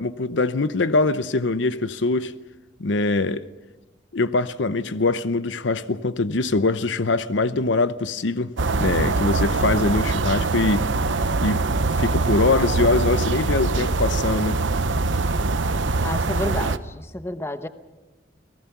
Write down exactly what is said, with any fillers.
uma oportunidade muito legal, né, de você reunir as pessoas, né? Eu particularmente gosto muito do churrasco por conta disso. Eu gosto do churrasco mais demorado possível, né? Que você faz ali um churrasco e, e fica por horas e horas e horas, você nem vê o tempo passando, né? Ah, isso é verdade, isso é verdade.